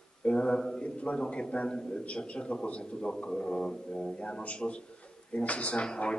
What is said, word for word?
Én tulajdonképpen csak csatlakozni tudok Jánoshoz. Én azt hiszem, hogy